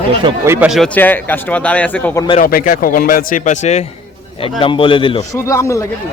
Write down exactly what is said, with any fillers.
দর্শক ওই পাশে হচ্ছে কাস্টমার দাঁড়ায় আছে খোকন ভাইয়ের অপেক্ষা। খোকন ভাই হচ্ছে এই পাশে একদম বলে দিল শুধু আমরা লাগে